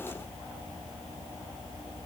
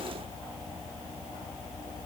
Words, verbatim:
(no speech)